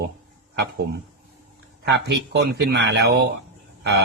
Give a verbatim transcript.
ครับผมถ้าพลิกก้นขึ้นมาแล้ว